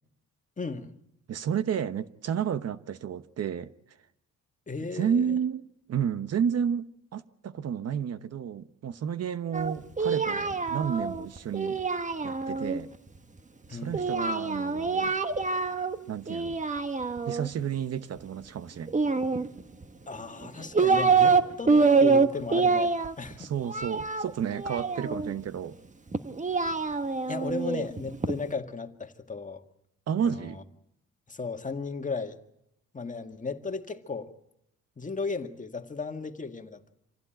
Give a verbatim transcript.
うん。で、それでめっちゃ仲良くなった人がおって、ええ全、うん、全然会ったこともないんやけど、もうそのゲームをかれこれ何年も一緒にやってて、それの人が、あの、なんていうの、久しぶりにできた友達かもしれん。ああー、確かにね。やったって言ってもあれね。そうそう。ちょっとね、変わってるかもしれんけど。いや、俺もね、ネットで仲良くなった人と、あ、マジ？あの、そう、さんにんぐらい、まあね、ネットで結構、人狼ゲームっていう雑談できるゲームだった